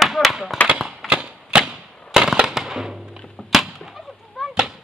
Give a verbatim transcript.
Просто.